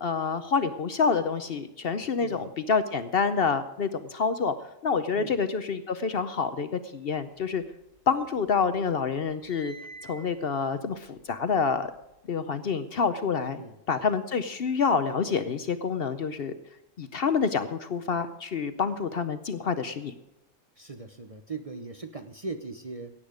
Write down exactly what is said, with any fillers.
呃，花里胡哨的东西，全是那种嗯。比较简单的那种操作。那我觉得这嗯。个就是一个非常好的一个体验，就是帮助到那个老年人质从那个这么复杂的那个环境跳出来，嗯。把他们最需要了解的一些功能，就是以他们的角度出发，去帮助他们尽快地适应。是的是的，这个也是感谢这些